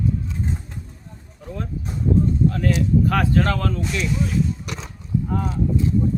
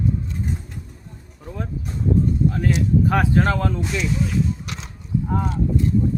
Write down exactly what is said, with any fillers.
બરાબર. અને ખાસ જણાવવાનું કે આ